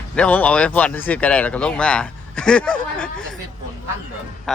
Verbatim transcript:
เดี๋ยวผมเอาไปฟอนซื้อก็ได้แล้วก็ลงมาจะเสร็จผลพันเหรอ